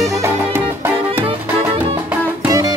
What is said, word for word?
(no speech)